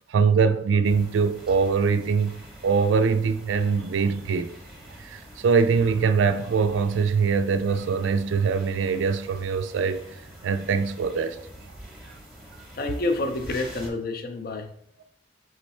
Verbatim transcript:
hunger leading to overeating, overeating and weight gain. So I think we can wrap up our conversation here. That was so nice to have many ideas from your side, and thanks for that. Thank you for the great conversation. Bye.